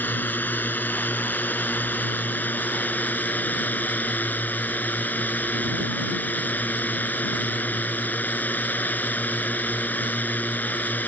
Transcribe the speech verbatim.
(no speech)